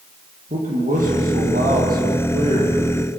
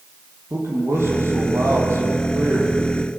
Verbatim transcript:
Who can whistle so loud, so clear?